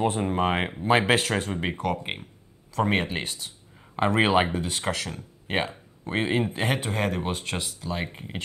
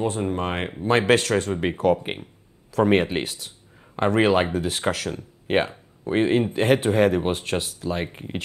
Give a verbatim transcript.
Wasn't my my best choice would be co-op game, for me at least. I really like the discussion. Yeah, we, in head to head it was just like